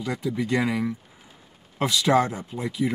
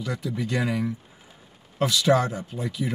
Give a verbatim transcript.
at the beginning of startup, like you